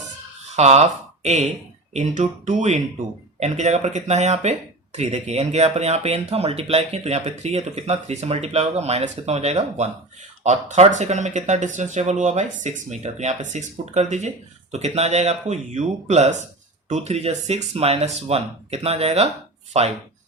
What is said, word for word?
Half ए into two into N की जगह पर कितना है यहाँ पे थ्री। देखिए एन के यहाँ पर यहाँ पे एन था, मल्टीप्लाई किए तो यहाँ पे थ्री है, तो कितना थ्री से मल्टीप्लाई होगा, माइनस कितना हो जाएगा वन। और थर्ड सेकंड में कितना डिस्टेंस ट्रेवल हुआ भाई सिक्स मीटर, तो यहाँ पे सिक्स पुट कर दीजिए तो कितना आ जाएगा आपको u प्लस टू थ्री जा सिक्स माइनस वन कितना आ जाएगा फाइव।